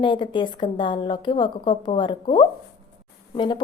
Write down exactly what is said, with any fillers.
అయితే తీసుకున్న దానిలోకి ఒక కప్పు వరకు మినప